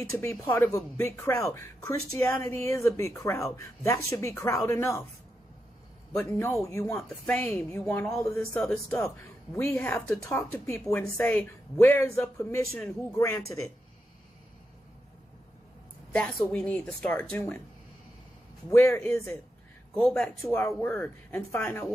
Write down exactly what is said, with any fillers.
to be part of a big crowd. Christianity is a big crowd. That should be crowd enough. But no, you want the fame. You want all of this other stuff. We have to talk to people and say, where's the permission and who granted it? That's what we need to start doing. Where is it? Go back to our word and find out